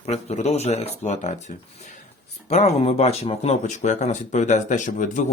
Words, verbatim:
продовжує експлуатацію. Справа ми бачимо кнопочку, яка нас відповідає за те, щоб двигун